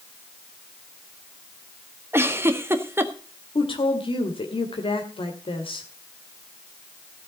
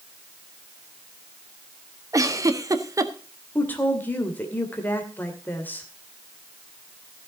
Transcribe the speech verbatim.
Who told you that you could act like this?